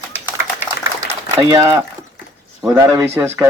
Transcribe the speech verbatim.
અહીંયા વધારે વિશેષ કઈ